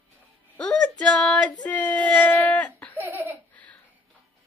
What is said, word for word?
お上手。